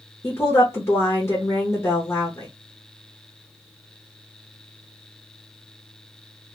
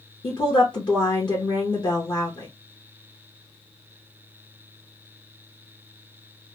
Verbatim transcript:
He pulled up the blind and rang the bell loudly.